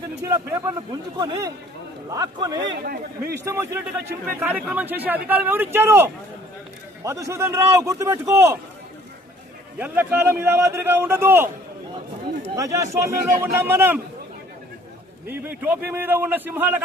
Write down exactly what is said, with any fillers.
ఇలా పేపర్లు గుంజుకొని లాక్కొని మీ ఇష్టం వచ్చినట్టుగా చింపే కార్యక్రమం చేసే అధికారం ఎవరిచ్చారు? మధుసూదన్ రావు, గుర్తుపెట్టుకో, ఎల్లకాలం ఇలా మాదిరిగా ఉండదు. ప్రజాస్వామ్యంలో ఉన్నాం మనం. నీ టోపీ మీద ఉన్న సింహాల